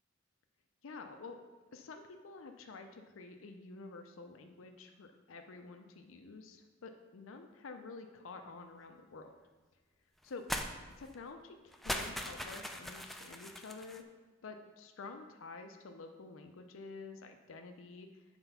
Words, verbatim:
Yeah, well, some people have tried to create a universal language for everyone to use, but none have really caught on around the world. So, technology can help us understand each other, but strong ties to local languages, identity,